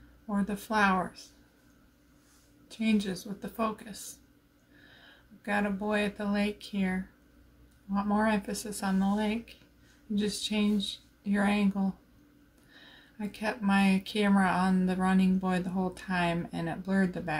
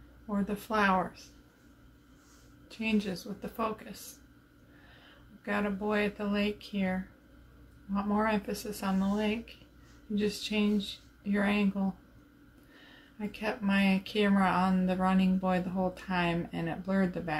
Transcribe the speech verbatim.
or the flowers. Changes with the focus. We've got a boy at the lake here. I want more emphasis on the lake. You just change your angle. I kept my camera on the running boy the whole time and it blurred the back.